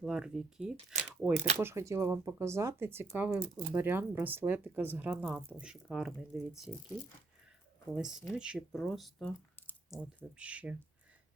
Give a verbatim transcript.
Larvy Kit. Ой, також хотіла вам показати цікавий варіант браслетика з гранатом. Шикарний, дивіться, який. Класнючий просто. От, взагалі.